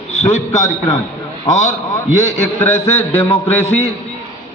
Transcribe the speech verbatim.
SVEEP कार्यक्रम, और ये एक तरह से डेमोक्रेसी